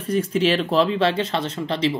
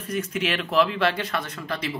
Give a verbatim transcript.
Physics three এর গ বিভাগের সাজেশনটা দিব।